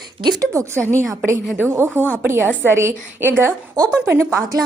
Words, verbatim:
Gift box அண்ணி அப்படின்னு. ஓஹோ அப்படியா, சரி எங்க ஓப்பன் பண்ணி பார்க்கலாம்